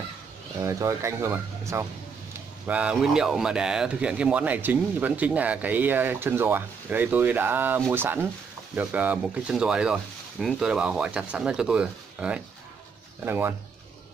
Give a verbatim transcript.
uh, cho canh thôi mà sau. Và nguyên liệu mà để thực hiện cái món này chính vẫn chính là cái chân giò. Ở đây tôi đã mua sẵn được uh, một cái chân giò đấy rồi. Ừ, tôi đã bảo họ chặt sẵn ra cho tôi rồi. Đấy, rất là ngon.